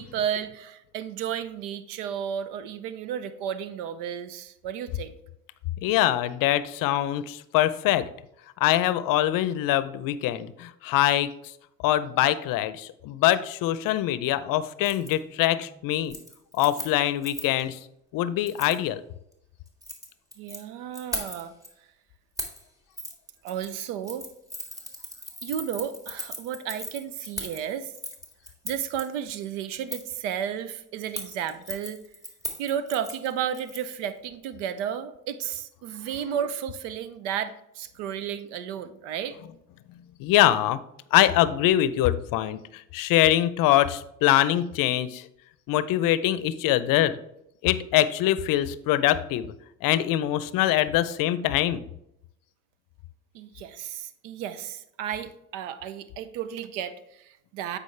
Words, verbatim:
people enjoying nature or even, you know, recording novels. What do you think? Yeah, that sounds perfect. I have always loved weekend hikes or bike rides, but social media often detracts me. Offline weekends would be ideal. Yeah. Also, you know, what I can see is this conversation itself is an example. You know, talking about it, reflecting together, it's way more fulfilling than scrolling alone, right? Yeah, I agree with your point. Sharing thoughts, planning change, motivating each other, it actually feels productive and emotional at the same time. Yes, yes, I, uh, I, I totally get that.